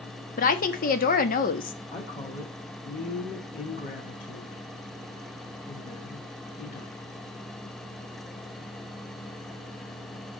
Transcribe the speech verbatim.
But I think Theodora knows. I call it mean ingratitude.